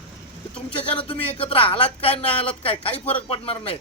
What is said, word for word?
तुमच्याच्यानं तुम्ही एकत्र आलात काय नाही आलात काय काही फरक पडणार नाही.